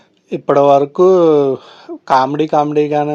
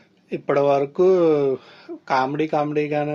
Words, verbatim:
ఇప్పటి వరకు కామెడీ కామెడీగానే